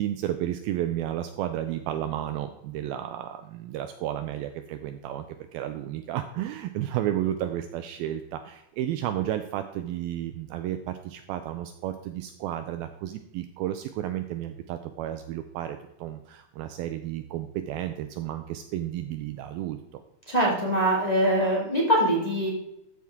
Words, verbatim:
vinsero per iscrivermi alla squadra di pallamano della della scuola media che frequentavo, anche perché era l'unica, non avevo tutta questa scelta. E diciamo già il fatto di aver partecipato a uno sport di squadra da così piccolo sicuramente mi ha aiutato poi a sviluppare tutta un una serie di competenze, insomma anche spendibili da adulto. Certo, ma, ehm, mi parli di